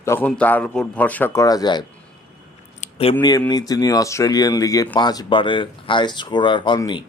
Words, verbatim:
তখন তার উপর ভরসা করা যায়। এমনি এমনি তিনি অস্ট্রেলিয়ান লিগে পাঁচবারের হাই স্কোরার হননি।